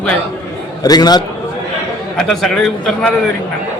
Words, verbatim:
रिंगणात आता सगळे उतरणार रिंगणात.